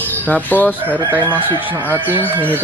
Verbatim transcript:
Tapos, meron tayong mga switch ng ating mini